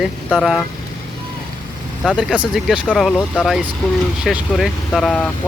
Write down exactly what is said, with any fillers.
তারা তাদের কাছে জিজ্ঞেস করা হলো তারা স্কুল শেষ করে তারা